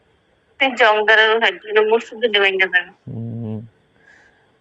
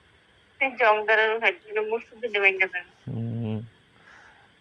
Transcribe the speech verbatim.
Medyo ang dala ng height, minumusta din naman ganun. Hmm.